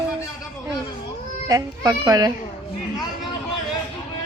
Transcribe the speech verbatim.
pakora